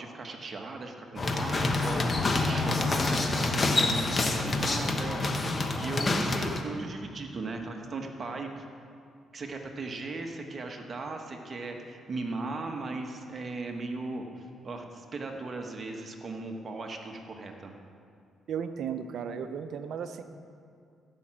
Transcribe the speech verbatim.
de ficar chateada, de ficar com e eu fico muito dividido, né? Aquela questão de pai que você quer proteger, você quer ajudar, você quer mimar, mas é meio desesperador às vezes como qual a atitude correta. Eu entendo, cara, eu, eu entendo, mas assim,